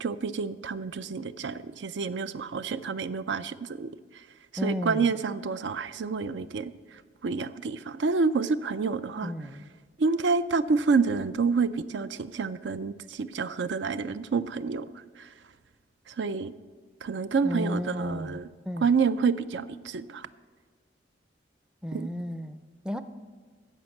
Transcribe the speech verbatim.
就毕竟他们就是你的家人，其实也没有什么好选，他们也没有办法选择你，所以观念上多少还是会有一点不一样的地方。但是如果是朋友的话，嗯、应该大部分的人都会比较倾向跟自己比较合得来的人做朋友，所以可能跟朋友的观念会比较一致吧。嗯，嗯了